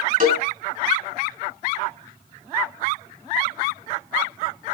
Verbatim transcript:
(no speech)